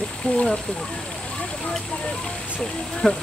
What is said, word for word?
こうやってる。そう。